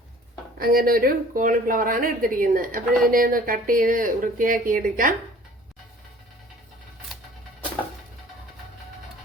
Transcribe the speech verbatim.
അങ്ങനെ ഒരു കോളിഫ്ലവറാണ് എടുത്തിരിക്കുന്നത്. അപ്പോൾ ഇതിനെ ഒന്ന് കട്ട് ചെയ്ത് വൃത്തിയാക്കി എടുക്കാം.